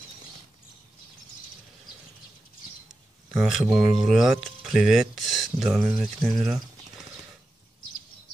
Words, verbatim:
Наши бомбы, привет, далее к номера.